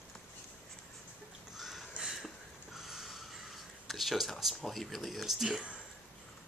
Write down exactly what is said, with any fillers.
This shows how small he really is, too.